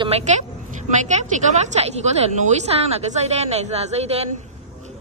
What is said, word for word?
Máy kép, máy kép thì các bác chạy thì có thể nối sang là cái dây đen này là dây đen